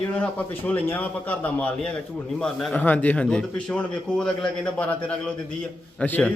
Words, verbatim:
ਉਹਨਾਂ ਆਪਾਂ ਪਿੱਛੋਂ ਲਈਆਂ ਆਪਾਂ ਘਰ ਦਾ ਮਾਲ ਨਹੀਂ ਹੈਗਾ, ਝੂਠ ਨਹੀਂ ਮਾਰਨਾ ਹੈਗਾ। ਹਾਂਜੀ ਹਾਂਜੀ ਦੁੱਧ ਪਿੱਛੋਂ ਹੁਣ ਵੇਖੋ ਉਹਦਾ ਅਗਲਾ ਕਹਿੰਦਾ ਬਾਰਾਂ ਤੇਰਾਂ ਕਿਲੋ ਦਿੰਦੀ ਆ। ਅੱਛਾ